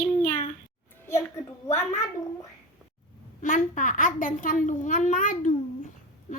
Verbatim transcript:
proteinnya. Yang kedua, madu. Manfaat dan kandungan madu.